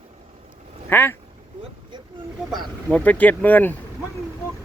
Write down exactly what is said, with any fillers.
ฮะหมดไปเจ็ดหมื่น